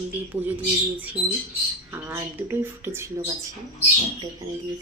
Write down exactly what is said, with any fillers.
দিয়ে পুজো দিয়ে দিয়েছি আমি। আর দুটোই ফুটেছিল গাছে, একটা এখানে দিয়েছি।